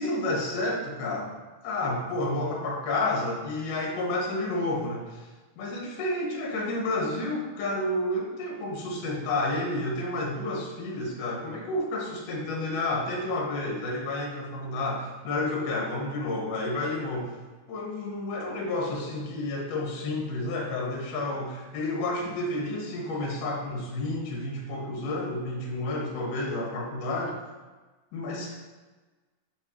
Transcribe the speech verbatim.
Se não der certo, cara, ah, pô, volta para casa e aí começa de novo, né? Mas é diferente, né? Que aqui no Brasil, cara, eu, eu não tenho como sustentar ele. Eu tenho mais duas filhas, cara. Como é que eu vou ficar sustentando ele? Ah, tenta uma vez, aí ele vai para a faculdade. Não era o que eu quero, vamos de novo. Aí vai de novo. Pô, não, não é um negócio assim que é tão simples, né, cara? Deixar o. Eu acho que deveria sim começar com uns vinte, vinte e poucos anos, vinte e um anos, talvez, a faculdade. Mas